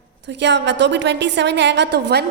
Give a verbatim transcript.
तो क्या होगा, तो भी ट्वेंटी सेवन आएगा तो वन